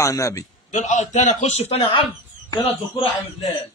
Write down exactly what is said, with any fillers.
على النبي دول. اه تاني اخش في تاني عرض ثلاث ذكور يا عم بلال.